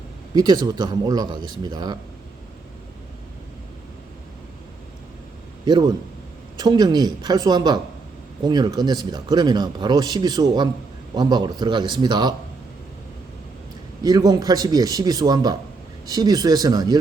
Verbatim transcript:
밑에서부터 한번 올라가겠습니다. 여러분 총정리 팔 수 완박 공유를 끝냈습니다. 그러면은 바로 십이 수 완, 완박으로 들어가겠습니다. 천팔십이에 십이 수 완박, 십이 수에서는